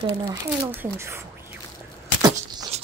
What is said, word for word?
Then I have no things for you.